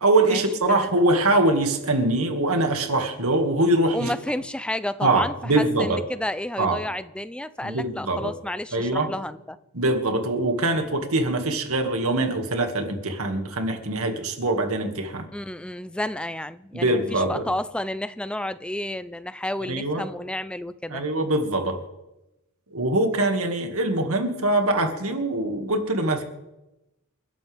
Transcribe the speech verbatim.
أول إشي ماشي. بصراحة هو حاول يسألني وأنا أشرح له وهو يروح وما يشرح. فهمش حاجة طبعا، آه فحس ان بالضبط. كده ايه هيضيع آه الدنيا، فقال لك لا خلاص بالضبط معلش اشرح أيوة لها انت. بالضبط. وكانت وقتها ما فيش غير يومين أو ثلاثة الامتحان، خلينا نحكي نهاية أسبوع بعدين امتحان. امم زنقة يعني يعني مفيش وقت بالضبط اصلا ان احنا نقعد ايه ن- نحاول نفهم أيوة ونعمل وكده. أيوة بالضبط. وهو كان يعني المهم فبعث لي وقلت له مثلا